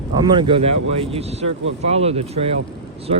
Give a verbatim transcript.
I'm gonna go that way. You circle and follow the trail. Circle